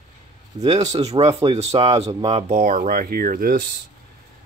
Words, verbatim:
This is roughly the size of my bar right here. This